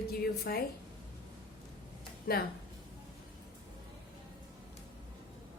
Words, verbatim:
I'll give you five. Now